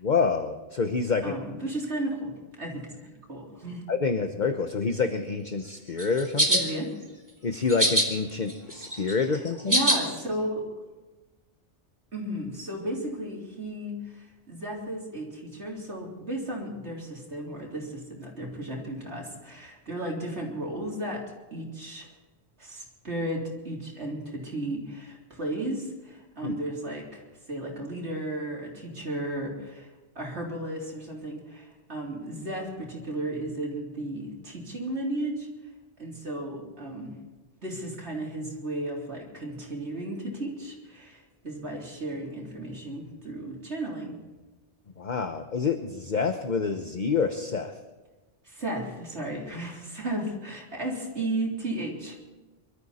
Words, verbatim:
Whoa. So he's like an, Um, which is kind of cool. I think it's kind of cool. I think that's very cool. So he's like an ancient spirit or something? Yes. Is he like an ancient spirit or something? Yeah, so mhm, so basically he Szeth is a teacher. So based on their system or the system that they're projecting to us, there are like different roles that each spirit, each entity plays. Um, there's like, say like a leader, a teacher, a herbalist or something. Um, Szeth in particular is in the teaching lineage. And so um, this is kind of his way of like continuing to teach, is by sharing information through channeling. Wow. Is it Szeth with a Z or Seth? Seth, sorry. Seth. S E T H.